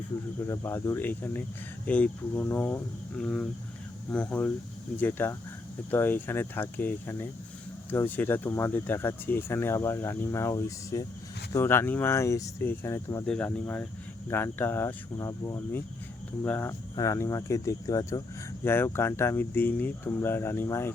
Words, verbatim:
শুরু করে বাদুর। এইখানে এই পুরনো মহল যেটা তো এখানে থাকে, এখানে তো সেটা তোমাদের দেখাচ্ছি। এখানে আবার রানীমাও এসছে, তো রানীমা এসছে এখানে, তোমাদের রানীমার গানটা শোনাবো আমি। তোমরা রানীমাকে দেখতে পাচ্ছ। যাই হোক, গানটা আমি দিইনি, তোমরা রানীমা